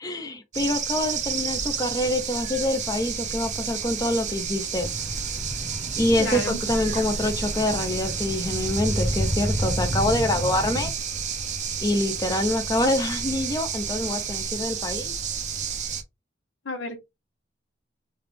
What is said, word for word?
Pero acabas de terminar tu carrera y te vas a ir del país, ¿o qué va a pasar con todo lo que hiciste? Y ese fue Claro. también como otro choque de realidad que dije, no inventes, sí es cierto, o sea, acabo de graduarme y literal me acabo de dar anillo, entonces me voy a tener que ir del país. A ver,